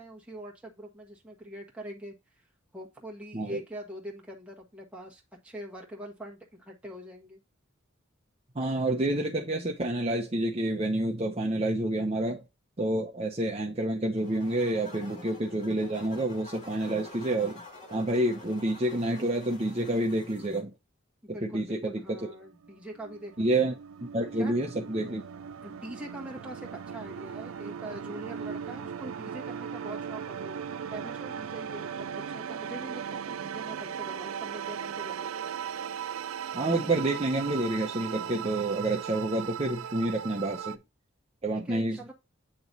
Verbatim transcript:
उसी WhatsApp group में जिसमें क्रिएट करेंगे। होपफुली हाँ एक या दो दिन के अंदर अपने पास अच्छे वर्केबल फंड इकट्ठे हो जाएंगे। हाँ, और धीरे धीरे करके ऐसे फाइनलाइज कीजिए कि वेन्यू तो फाइनलाइज हो गया हमारा, तो ऐसे एंकर वैंकर जो भी होंगे या फिर बुके वुके जो भी ले जाना होगा वो सब फाइनलाइज कीजिए। और हाँ भाई, वो डीजे का नाइट हो रहा है तो डीजे का भी देख लीजिएगा, तो फिर बिल्कुल डीजे का बिल्कुल, दिक्कत हो हाँ डीजे का भी देख ये लेंगे। जो भी यार है सब देख लीजिए। डीजे का मेरे पास एक अच्छा आइडिया है। एक जूनियर लड़का है, उसको डीजे करने का बहुत शौक है, वो एमेचर डीजे ही है, मतलब कुछ है, तो मुझे नहीं लगता कि डीजे बहुत अच्छे बना सब लोग देखने के लिए। हाँ, वो एक बार देख लेंगे हम लोग रिहर्सल करके, तो अगर अच्छा होगा तो फिर क्यों ही रखना है बाहर से, जब ठीक अपने है ही। चलो,